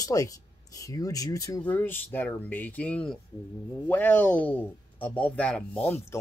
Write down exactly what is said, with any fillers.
like huge YouTubers that are making well above that a month don't